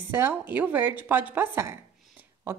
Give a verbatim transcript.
e o verde pode passar.